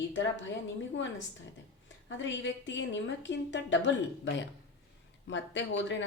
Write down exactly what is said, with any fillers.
ಈ ಥರ ಭಯ ನಿಮಗೂ ಅನ್ನಿಸ್ತಾ ಇದೆ, ಆದರೆ ಈ ವ್ಯಕ್ತಿಗೆ ನಿಮಗಿಂತ ಡಬಲ್ ಭಯ. ಮತ್ತೆ ಹೋದರೆ